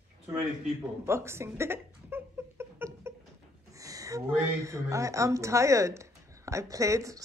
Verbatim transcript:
Too many people. Boxing Day. Way too many I, people. I'm tired. I played